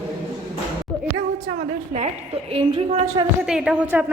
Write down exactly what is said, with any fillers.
তো এটা হচ্ছে আমাদের ফ্ল্যাট। তো এন্ট্রি করার সাথে সাথে এটা হচ্ছে আপনার